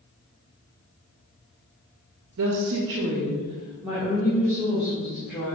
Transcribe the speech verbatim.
Thus situated, my only resource was to drive